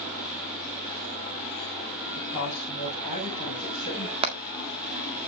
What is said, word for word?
It costs more to advertise it, shouldn't it?